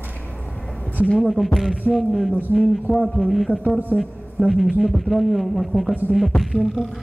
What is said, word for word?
Según la comparación del dos mil cuatro al dos mil catorce, la estimación de petróleo bajó casi treinta por ciento.